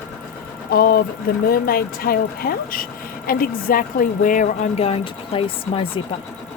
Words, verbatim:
of the mermaid tail pouch and exactly where I'm going to place my zipper.